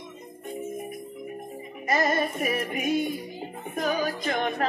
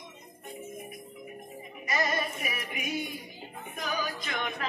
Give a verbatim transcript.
ऐसे भी सोचो ना।